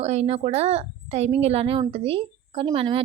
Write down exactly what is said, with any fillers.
అయినా కూడా టైమింగ్ ఇలానే ఉంటుంది కానీ మనమే